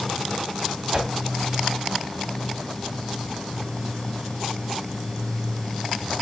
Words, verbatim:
(no speech)